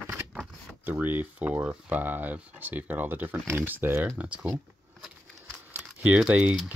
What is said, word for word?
three, four, five. So you've got all the different inks there. That's cool. Here they